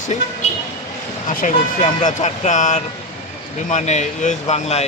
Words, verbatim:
আশা করছি আমরা চারটার বিমানে ইউএস বাংলায়